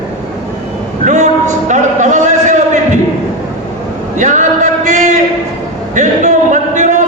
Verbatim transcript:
लूट तड़प ऐसे होती थी, यहां तक कि हिंदू मंदिरों